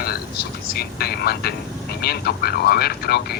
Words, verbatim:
suficiente mantenimiento, pero a ver, creo que